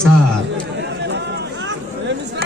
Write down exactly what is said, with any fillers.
सात